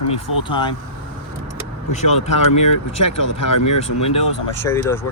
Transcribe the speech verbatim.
for me full time. We show all the power mirror. We checked all the power mirrors and windows. I'm gonna show you those working.